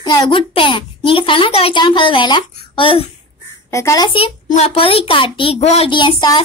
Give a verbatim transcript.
Good pan. நீங்க கணக்க வச்சாலும் பரவாயில்ல. ஒரு கடைசி உங்களை பொறி காட்டி கோல்டியன் ஸ்டார்